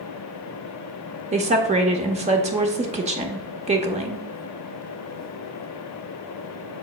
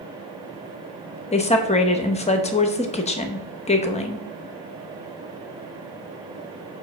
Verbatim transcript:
They separated and fled towards the kitchen, giggling.